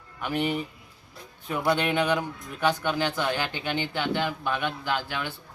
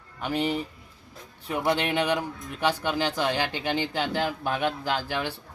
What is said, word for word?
आम्ही शोभादेवी नगर विकास करण्याचा ह्या ठिकाणी त्या त्या भागात जा ज्यावेळेस